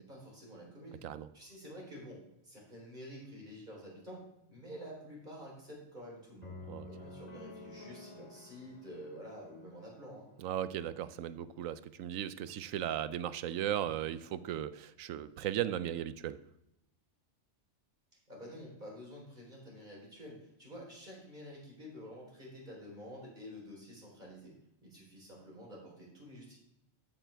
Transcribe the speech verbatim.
C'est pas forcément la commune. Ah, carrément. Tu sais, c'est vrai que bon, certaines mairies privilégient leurs habitants, mais la plupart acceptent quand même tout le monde. Donc, OK. bien sûr, vérifie juste si leur site, heu, voilà, ou même en appelant, hein. Ah, OK, d'accord, ça m'aide beaucoup là, ce que tu me dis, parce que si je fais la démarche ailleurs, heu, il faut que je prévienne ma mairie habituelle. Ah bah non, pas besoin de prévenir ta mairie habituelle. Tu vois, chaque mairie équipée peut vraiment traiter ta demande et le dossier centralisé. Il suffit simplement d'apporter tous les justificatifs